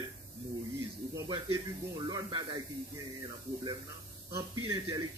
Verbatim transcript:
Moïse. Vous comprenez? Et puis bon, l'autre bagaille qui est un problème là, en pile intellectuel.